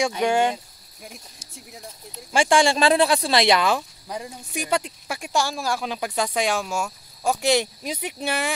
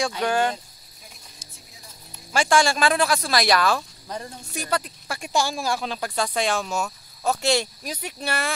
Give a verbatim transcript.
Girl. May talent. Marunong ka sumayaw? Marunong, sir. Si, pati, pakitaan mo nga ako ng pagsasayaw mo. Okay, music nga.